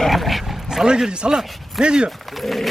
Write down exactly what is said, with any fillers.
Salla geliyor, salla. Ne diyor?